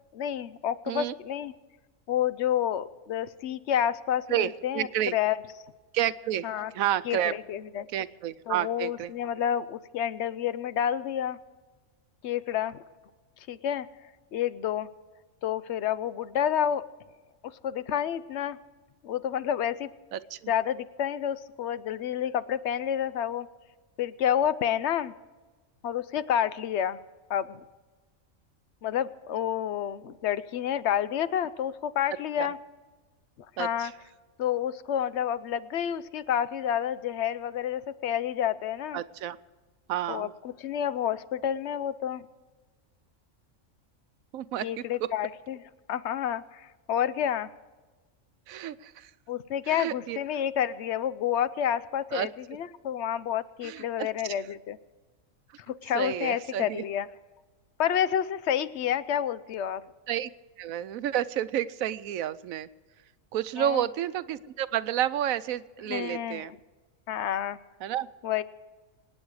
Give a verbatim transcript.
नहीं, ऑक्टोपस हम्म। नहीं, वो जो सी के आसपास केकड़े मिलते हैं, केकड़े क्रैब्स। केकड़े। हाँ, हाँ केकड़े क्रैब। केकड़े। केकड़े तो हाँ वो केकड़े। उसने मतलब उसकी अंडरवियर में डाल दिया केकड़ा। ठीक है, एक दो। तो फिर अब वो बुड्ढा था, वो उसको दिखा नहीं इतना, वो तो मतलब वैसे ही अच्छा। ज्यादा दिखता नहीं था उसको, वो जल्दी जल्दी कपड़े पहन लेता था वो। फिर क्या हुआ, पहना और उसके काट लिया। अब मतलब वो लड़की ने डाल दिया था तो उसको काट लिया। अच्छा। हाँ, अच्छा। तो उसको मतलब अब लग गई उसके, काफी ज्यादा जहर वगैरह जैसे फैल ही जाते हैं ना। अच्छा। तो अब हाँ। कुछ नहीं, अब हॉस्पिटल में वो तो माय केकड़े गॉड। काट ले। हाँ, और क्या। उसने क्या है, ये गुस्से में ये कर दिया, वो गोवा के आसपास से रहती अच्छा। थी ना, तो वहां बहुत केकड़े वगैरह अच्छा। रहते थे। तो क्या सही उसने है ऐसे कर सही है। दिया। पर वैसे उसने सही किया, क्या बोलती हो आप। सही किया वैसे वैसे देख सही किया उसने। कुछ लोग हाँ। होते हैं तो किसी का बदला वो ऐसे ले लेते हैं। हम्म। हाँ, है ना। वही।